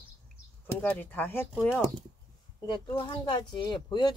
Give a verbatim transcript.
분갈이 다 했고요. 근데 또 한 가지 보여드릴게요.